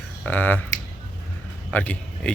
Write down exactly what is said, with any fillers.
আর কি এই